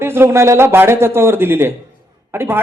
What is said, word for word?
रुग्णालयाला भाड्या तत्वावर दिलेली आहे आणि